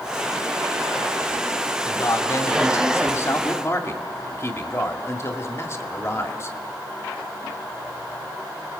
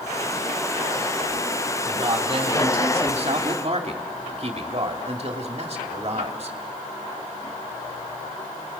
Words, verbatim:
The dog then continues southward barking, keeping guard until his master arrives.